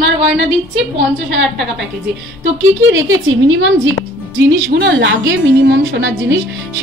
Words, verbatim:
সোনার গয়না দিচ্ছি পঞ্চাশ হাজার টাকা প্যাকেজে। তো কি কি রেখেছি, মিনিমাম জিনিসগুলো লাগে, মিনিমাম সোনার জিনিস